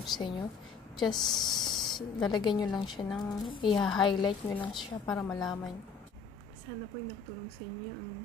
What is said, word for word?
sa inyo. Just lalagyan nyo lang siya ng, i-highlight nyo lang siya para malaman. Sana po yung nakatulong sa inyo ang